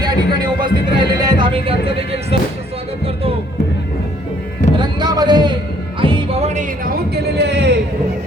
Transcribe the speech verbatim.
या ठिकाणी उपस्थित राहिलेले आहेत, आम्ही त्यांचं देखील सहर्ष स्वागत करतो. रंगामध्ये आई भवानी नाहून गेलेली आहे.